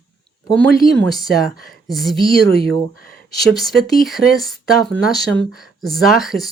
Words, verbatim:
Помолімося з вірою, щоб Святий Хрест став нашим захистом,